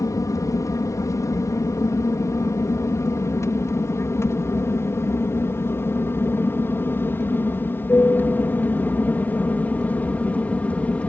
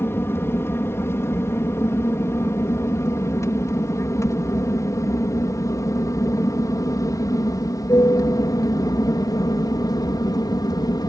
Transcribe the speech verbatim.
(no speech)